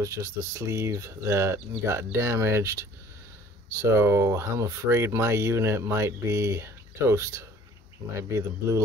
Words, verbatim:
It's just the sleeve that got damaged, so I'm afraid my unit might be toast. Might be the blue